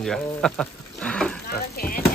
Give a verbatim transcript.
dạ.